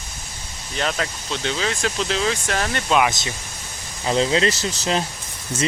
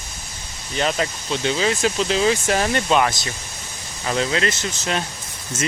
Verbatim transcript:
Я так подивився, подивився, а не бачив. Але вирішив ще